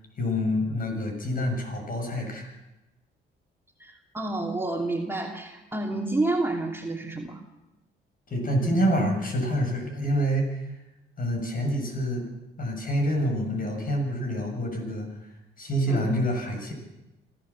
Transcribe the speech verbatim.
用那个鸡蛋炒包菜吃。哦，我明白。呃，你今天晚上吃的是什么？对，但今天晚上吃碳水了，因为呃前几次呃前一阵子我们聊天不是聊过这个新西兰这嗯个海鲜